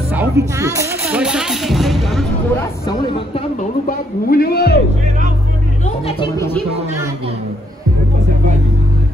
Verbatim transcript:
Salve, tio. Nós tá aqui carregando de coração, levanta a mão no bagulho, meu. Geral, família. Nunca te pedimos nada.